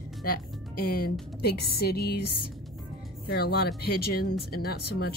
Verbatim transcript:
that in big cities there are a lot of pigeons and not so much